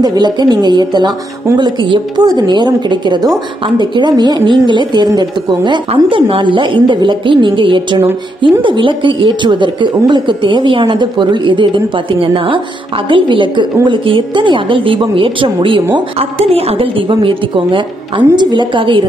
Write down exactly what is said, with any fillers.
இந்த விளக்கை நீங்க ஏத்தலாம். உங்களுக்கு எப்பொழுது நேரம் கிடைக்கிறதோ அந்த கிழமையை நீங்களே தேர்ந்தெடுத்துக்கோங்க. அந்த நாள்ல இந்த விளக்கை நீங்க ஏற்றணும். இந்த விளக்கை ஏற்றுவதற்கு உங்களுக்கு தேவையானது பொருள் எது எதுன்னு பாத்தீங்கன்னா, அகல் விளக்கு. உங்களுக்கு எத்தனை அகல் தீபம் ஏற்ற முடியுமோ அத்தனை அகல் தீபம் ஏத்திக்கோங்க. அஞ்சு விளக்காக